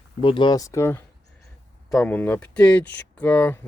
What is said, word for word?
будь ласка. Там вон аптечка,